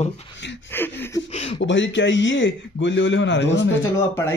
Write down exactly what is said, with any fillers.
ओ भाई क्या ये गोले वोले बना रहे हो? चलो आप पढ़ाई